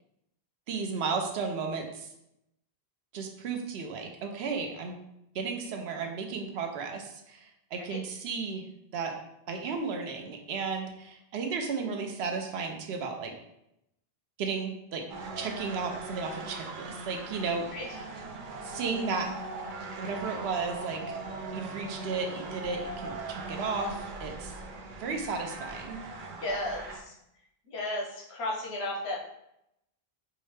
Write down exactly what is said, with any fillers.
these milestone moments just prove to you like, "Okay, I'm getting somewhere, I'm making progress. I can Right. see that I am learning," and I think there's something really satisfying too about, like, getting like, checking off something off a checklist, like, you know, seeing that whatever it was, like, you've reached it, you did it, you can check it off, it's very satisfying. Yes. Yes, crossing it off that